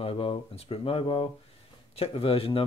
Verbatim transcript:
Mobile and Sprint Mobile. Check the version number.